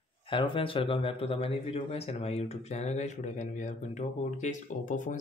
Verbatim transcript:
Hello friends, welcome back to the many video guys and my YouTube channel guys. Today when we are going to talk about guys Oppo phones